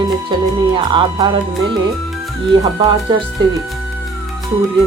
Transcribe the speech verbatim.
ಚಲನೆಯ ಆಧಾರದ ಮೇಲೆ ಈ ಹಬ್ಬ ಆಚರಿಸ್ತೀವಿ. ಸೂರ್ಯ